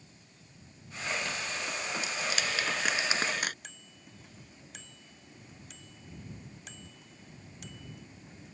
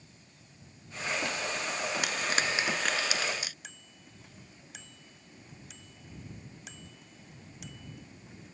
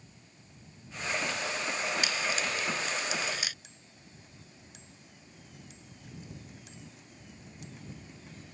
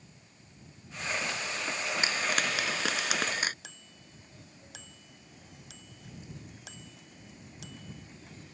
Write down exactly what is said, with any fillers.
(no speech)